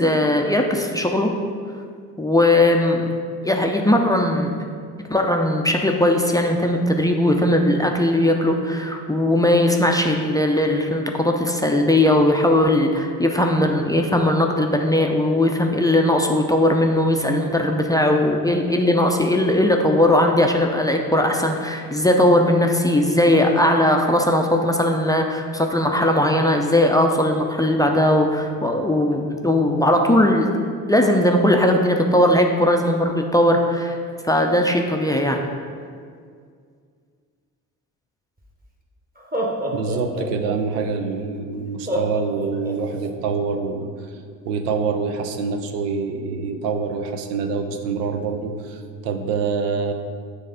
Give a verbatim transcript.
يركز في شغله ويتمرن يتمرن بشكل كويس، يعني يهتم بتدريبه ويهتم بالاكل اللي بياكله وما يسمعش الانتقادات السلبيه، ويحاول يفهم يفهم النقد البناء ويفهم ايه اللي ناقصه ويطور منه، ويسال المدرب بتاعه ايه اللي ناقصي، ايه اللي اطوره عندي عشان ابقى لعيب كوره احسن، ازاي اطور من نفسي، ازاي اعلى، خلاص انا وصلت مثلا وصلت لمرحله معينه ازاي اوصل للمرحله اللي بعدها، وعلى طول لازم زي ما كل حاجه في الدنيا بتتطور، لعيب كوره لازم برضه يتطور، فده شيء طبيعي يعني. بالظبط كده، أهم حاجة المستوى الواحد يتطور و- ويطور ويحسن نفسه ويطور ويحسن أداؤه باستمرار برضه. طب